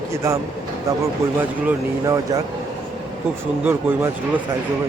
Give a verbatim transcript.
কি দাম, তারপর কই মাছগুলো নিয়ে নেওয়া যাক। খুব সুন্দর কই মাছগুলো, সাইজও